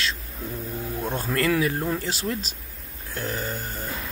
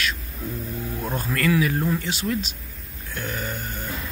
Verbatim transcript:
ورغم ان اللون اسود آه